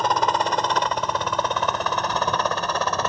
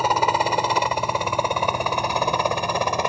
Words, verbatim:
(no speech)